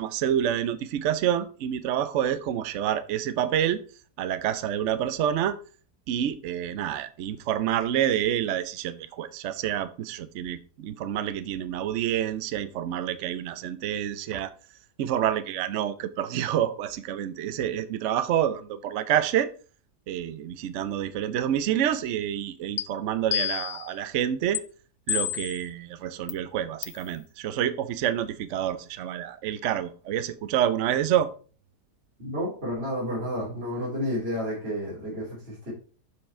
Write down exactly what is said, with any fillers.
cédula de notificación y mi trabajo es como llevar ese papel a la casa de una persona y eh, nada, informarle de la decisión del juez, ya sea, qué sé yo, tiene, informarle que tiene una audiencia, informarle que hay una sentencia, informarle que ganó, que perdió, básicamente. Ese es mi trabajo, andando por la calle, eh, visitando diferentes domicilios y, e informándole a la, a la gente lo que resolvió el juez, básicamente. Yo soy oficial notificador, se llama la, el cargo. ¿Habías escuchado alguna vez de eso? No, pero nada, pero nada. No, no tenía idea de que, de que eso existía.